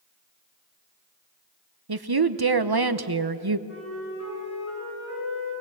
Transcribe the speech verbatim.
If you dare land here, you...